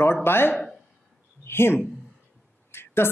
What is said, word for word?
brought by him.